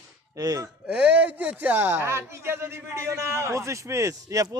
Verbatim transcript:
এই এই যে চাই আর ইকে যদি ভিডিও না পঁচিশ পিস ইয়া